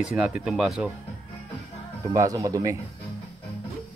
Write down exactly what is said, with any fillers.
Isin natin itong baso. Itong baso madumi.